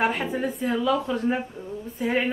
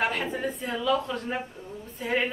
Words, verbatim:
صراحه سهل الله وخرجنا وسهل علينا